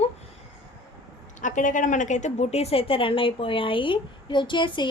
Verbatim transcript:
అక్కడక్కడ మనకైతే బుటీస్ అయితే రన్ అయిపోయాయి. ఇది వచ్చేసి